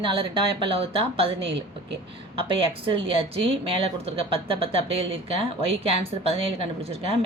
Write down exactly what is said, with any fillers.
நாலு ரெண்டாம் எப்போ வகுத்தா பதினேழு. ஓகே, அப்போ எக்ஸ் எழுதியாச்சு. மேலே கொடுத்துருக்க பத்தை பத்து அப்படியே எழுதியிருக்கேன். ஒய்க்கு ஆன்சர் பதினேழு கண்டுபிடிச்சிருக்கேன்.